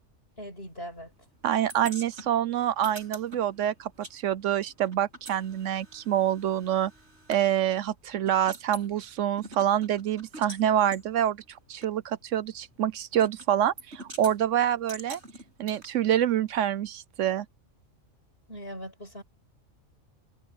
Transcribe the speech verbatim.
Eddie'ydi evet. Yani annesi onu aynalı bir odaya kapatıyordu. İşte bak kendine kim olduğunu e, hatırla, sen busun falan dediği bir sahne vardı ve orada çok çığlık atıyordu, çıkmak istiyordu falan. Orada baya böyle hani tüylerim ürpermişti. Ay, evet bu sen.